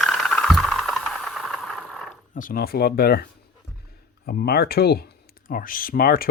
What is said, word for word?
That's an awful lot better. A Martul or Smartul.